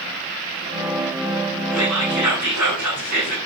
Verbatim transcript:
Ble mae Caerdydd ar Cant Llefyn?